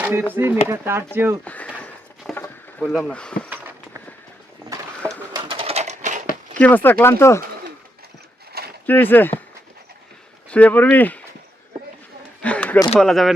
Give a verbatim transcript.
Pepsi মিঠা তার চেয়েও বললাম না। কি অবস্থা, ক্লান্ত? কি হয়েছে? শুয়ে পড়বি? কথা বলা যাবে না।